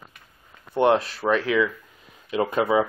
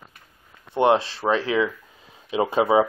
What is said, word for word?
flush right here. It'll cover up